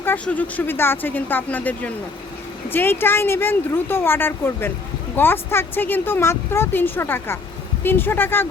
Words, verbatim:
সুযোগ সুবিধা আছে কিন্তু আপনাদের জন্য। যেইটাই নেবেন দ্রুত অর্ডার করবেন। গজ থাকছে কিন্তু মাত্র তিনশো টাকা তিনশো টাকা